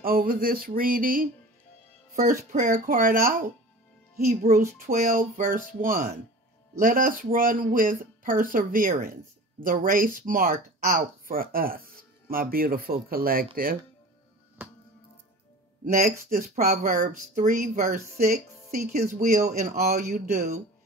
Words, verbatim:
over this reading. First prayer card out, Hebrews twelve, verse one. Let us run with perseverance the race marked out for us, my beautiful collective. Next is Proverbs three, verse six. Seek his will in all you do.